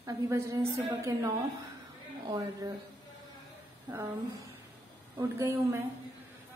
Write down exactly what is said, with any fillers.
अभी बज रहे हैं सुबह के नौ और उठ गई हूँ मैं।